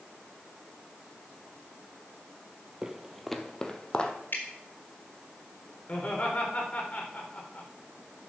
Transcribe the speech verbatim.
(no speech)